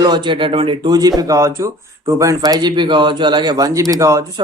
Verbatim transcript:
వచ్చేటటువంటి two GB కావచ్చు, two point five GB కావచ్చు, అలాగే వన్ జీబీ కావచ్చు.